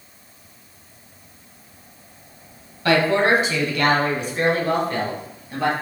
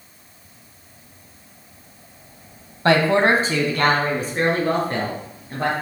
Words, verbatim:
By a quarter of two, the gallery was fairly well filled, and by